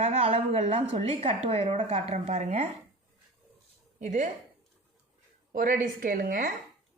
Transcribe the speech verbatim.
அளவுகள்லாம் சொல்லி கட்டு ஒயரோடு காட்டுறேன் பாருங்கள். இது ஒரு அடி ஸ்கேலுங்க.